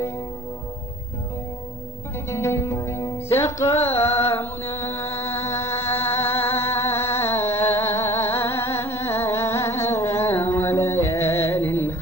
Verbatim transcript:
سقامنا وليالي